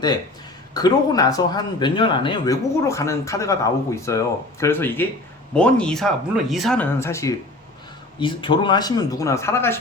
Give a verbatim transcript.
네, 그러고 나서 한 몇 년 안에 외국으로 가는 카드가 나오고 있어요. 그래서 이게 먼 이사, 물론 이사는 사실 이, 결혼하시면 누구나 살아가시